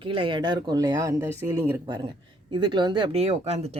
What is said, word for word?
கீழே இடம் இருக்கும் இல்லையா, அந்த சீலிங் இருக்குது பாருங்கள், இதுக்குள்ள வந்து அப்படியே உட்காந்துட்டேன்.